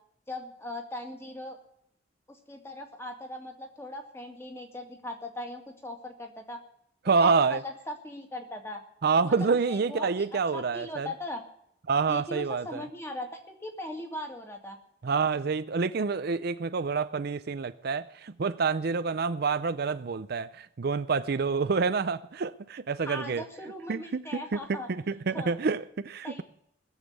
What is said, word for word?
जब तंजीरो उसकी तरफ आता था, मतलब थोड़ा फ्रेंडली नेचर दिखाता था या कुछ ऑफर करता था, तो मैं हाँ अलग सा फील करता था। हाँ मतलब मतलब ये वो ये क्या बहुत ये क्या हो अच्छा रहा है फील होता शायद। था। हाँ हाँ लेकिन सही मुझे बात है। समझ नहीं आ रहा था क्योंकि पहली बार हो रहा था। हाँ सही तो, लेकिन ए- एक मेरे को बड़ा फनी सीन लगता है, वो तांजीरो का नाम बार बार गलत बोलता है, गोन पाचीरो है ना ऐसा हाँ, करके। जब शुरू में मिलते हैं, हाँ हाँ हाँ, सही।